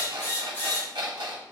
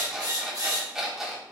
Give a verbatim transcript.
(no speech)